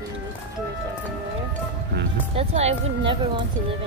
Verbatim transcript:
Mm-hmm. That's why I would never want to live in